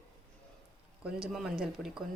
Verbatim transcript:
கொஞ்சமாக மஞ்சள் பொடி, கொஞ்சம்